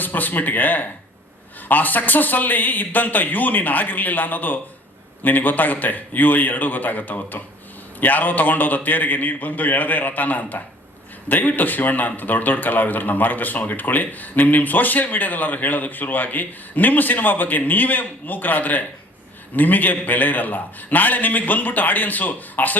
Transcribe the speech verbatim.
Press ಮೀಟ್ಗೆ ಆ success ಅಲ್ಲಿ ಇದ್ದಂಥ ಯು ನೀನು ಆಗಿರಲಿಲ್ಲ ಅನ್ನೋದು ನಿನಗೆ ಗೊತ್ತಾಗುತ್ತೆ. ಯು ಐ ಎರಡೂ ಗೊತ್ತಾಗುತ್ತೆ. ಅವತ್ತು ಯಾರೋ ತಗೊಂಡೋದ ತೇರಿಗೆ ನೀನು ಬಂದು ಎಳೆದೇ ರಥನ ಅಂತ. ದಯವಿಟ್ಟು ಶಿವಣ್ಣ ಅಂತ ದೊಡ್ಡ ದೊಡ್ಡ ಕಲಾವಿದರನ್ನ ಮಾರ್ಗದರ್ಶನವಾಗಿ ಇಟ್ಕೊಳ್ಳಿ. ನಿಮ್ಮ ನಿಮ್ಮ ಸೋಷಿಯಲ್ ಮೀಡಿಯಾದಲ್ಲಾರು ಹೇಳೋದಕ್ಕೆ ಶುರುವಾಗಿ ನಿಮ್ಮ ಸಿನಿಮಾ ಬಗ್ಗೆ ನೀವೇ ಮೂಕರಾದರೆ ನಿಮಗೆ ಬೆಲೆ ಇರಲ್ಲ. ನಾಳೆ ನಿಮಗೆ ಬಂದ್ಬಿಟ್ಟು ಆಡಿಯನ್ಸು ಆ